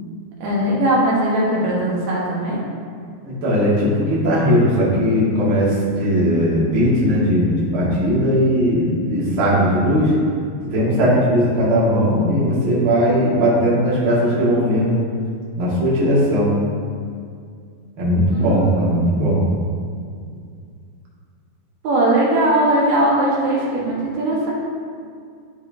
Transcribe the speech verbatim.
É legal, mas ele é o quê? Pra dançar também? Então, ele é tipo um Guitar Hero, só que começa de beat, né? De, de batida e, e sabre de luz. Tu tem um sabre de luz em cada mão e você vai batendo nas peças que vão vindo na sua direção. É muito bom, tá Hum, muito bom. pô, legal, legal, gostei, fiquei muito interessada.